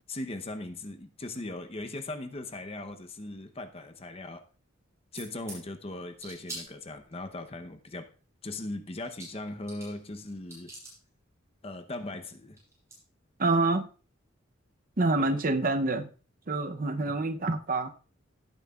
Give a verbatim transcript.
吃一点三明治，就是有有一些三明治的材料或者是饭团的材料，就中午就做做一些那个这样，然后早餐我比较就是比较倾向喝就是呃蛋白质。啊，那还蛮简单的，就很很容易打发。